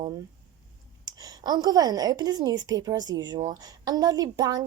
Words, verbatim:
Uncle Vernon opened his newspaper as usual, and Dudley banged